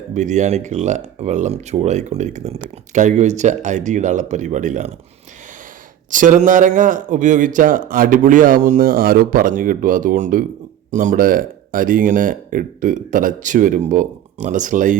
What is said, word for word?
ബിരിയാണിക്കുള്ള വെള്ളം ചൂടായിക്കൊണ്ടിരിക്കുന്നുണ്ട്. കഴുകി വെച്ച അരി ഇടാനുള്ള പരിപാടിയിലാണ്. ചെറുനാരങ്ങ ഉപയോഗിച്ച അടിപൊളിയാവുമെന്ന് ആരോ പറഞ്ഞു കിട്ടു. അതുകൊണ്ട് നമ്മുടെ അരി ഇങ്ങനെ ഇട്ട് തിളച്ച് വരുമ്പോൾ നല്ല സ്ലൈസ്